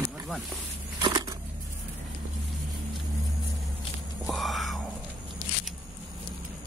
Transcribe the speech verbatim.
teman-teman. Wow.